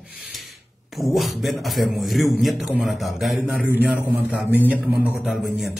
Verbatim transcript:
pour wax benn affaire mooy réew ñett ko mën a taal gars yi dinaan réew ñaar ko mën a taal mais ñett mën na ko taal ba ñeent